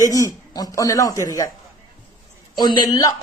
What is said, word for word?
Et dit, on, on est là, on te regarde. On est là.